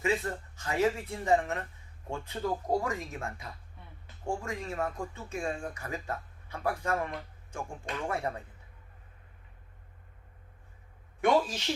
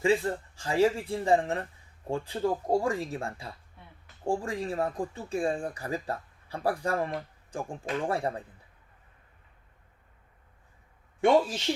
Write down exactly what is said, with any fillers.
그래서 하엽이 진다는 거는 고추도 꼬부러진 게 많다. 네. 꼬부러진 게 많고 두께가 가볍다. 한 박스 담으면 조금 볼록하게 담아야 된다. 요 이